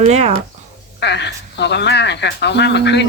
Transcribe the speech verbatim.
แล้วอ่ะออกมาค่ะออกมาเมื่อคืน